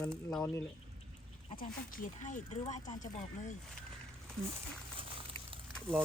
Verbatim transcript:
มันเรานี่แหละอาจารย์ต้องเขียนให้หรือว่าอาจารย์จะบอกเลย